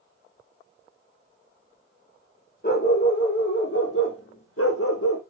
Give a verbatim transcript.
(no speech)